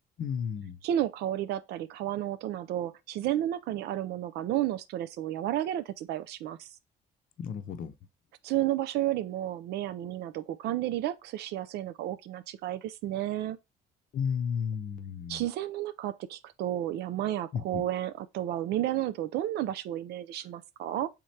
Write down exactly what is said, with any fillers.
うん。木の香りだったり川の音など、自然の中にあるものが脳のストレスを和らげる手伝いをします。なるほど。普通の場所よりも目や耳など五感でリラックスしやすいのが大きな違いですね。うーん。自然の中って聞くと、山やうんうん。公園、あとは海辺など、どんな場所をイメージしますか？